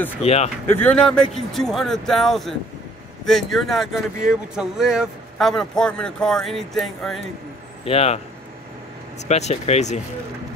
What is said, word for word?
Yeah. If you're not making two hundred thousand, then you're not going to be able to live, have an apartment, a car, anything, or anything. Yeah. It's batshit crazy.